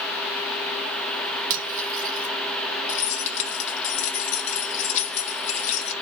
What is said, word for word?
(no speech)